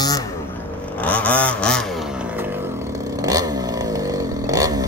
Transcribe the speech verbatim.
(no speech)